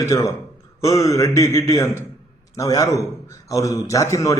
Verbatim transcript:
ಹೇಳ್ತಿರಲ್ಲ ಓಯ್ ರೆಡ್ಡಿ ಗಿಡ್ಡಿ ಅಂತ. ನಾವು ಯಾರು ಅವ್ರ ಜಾತಿ ನೋಡಿ